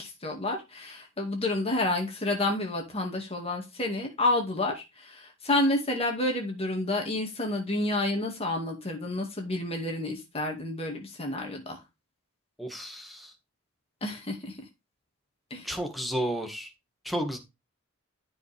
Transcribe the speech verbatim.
istiyorlar. E, bu durumda herhangi sıradan bir vatandaş olan seni aldılar. Sen mesela böyle bir durumda insana, dünyayı nasıl anlatırdın? Nasıl bilmelerini isterdin böyle bir senaryoda? Of, çok zor. Çok z-